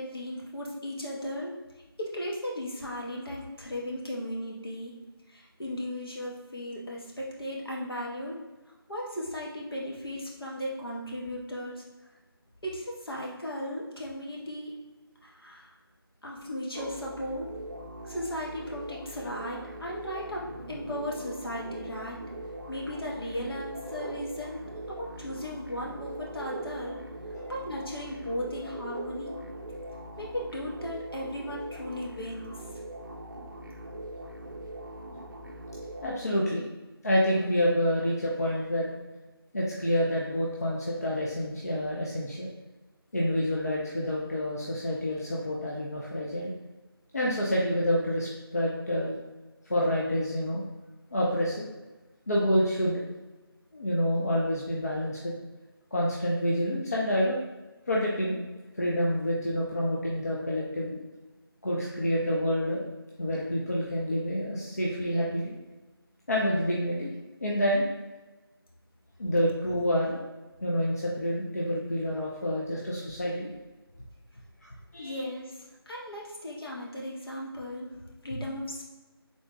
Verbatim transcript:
reinforce each other. It creates a resilient and thriving community. Individuals feel respected and valued, while society benefits from their contributors. It's a cycle, community of mutual support. Society protects right, and right up empowers society, right? Maybe the real answer isn't about choosing one over the other, but nurturing both in harmony. When we do that, everyone truly wins. Absolutely. I think we have uh, reached a point where it's clear that both concepts are essential. Uh, essential. Individual rights without uh, societal support are, you know, fragile, and society without respect uh, for right is, you know, oppressive. The goal should, you know, always be balanced with constant vigilance and dialogue, protecting freedom with, you know, promoting the collective goods, create a world where people can live uh, safely, happily, and with dignity. In that, the two are, you know, inseparable pillar of uh, just a society. Yes, and let's take another example freedom of